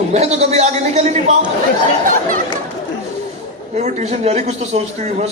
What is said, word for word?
मैं तो कभी आगे निकल ही नहीं पाऊंगा। मैं वो ट्यूशन जा रही, कुछ तो सोचती हुई